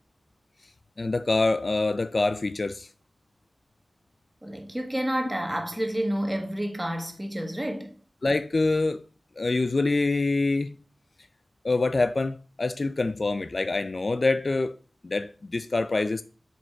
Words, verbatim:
And the car, uh, the car features. Like you cannot uh, absolutely know every car's features, right? Like uh, uh, usually, uh, what happened? I still confirm it. Like I know that uh, that this car price is